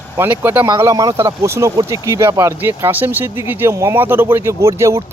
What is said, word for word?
অনেক কয়টা বাংলা মানুষ তারা প্রশ্ন করছে কি ব্যাপার, যে কাসেম সিদ্দিকী যে মমতার উপরে যে গর্জে উঠতে